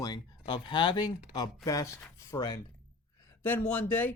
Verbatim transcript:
of having a best friend. Then one day,